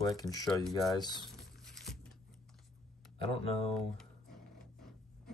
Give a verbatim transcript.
quick and show you guys. I don't know.